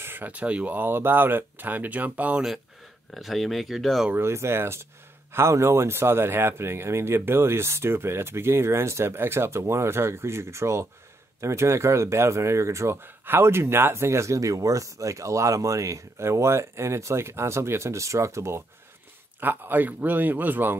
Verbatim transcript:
I tell you all about it. Time to jump on it. That's how you make your dough really fast. How no one saw that happening. I mean, the ability is stupid. At the beginning of your end step, exile up to one other target creature you control. Then return that card to the battlefield under your control. How would you not think that's going to be worth, like, a lot of money? Like, what? And it's, like, on something that's indestructible. I, I really, what was wrong?